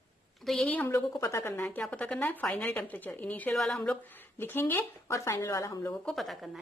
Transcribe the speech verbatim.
तो यही हम लोगों को पता करना है। क्या पता करना है? Final temperature. इनिशियल वाला हम लोग लिखेंगे और फाइनल वाला हम लोगों को पता करना है।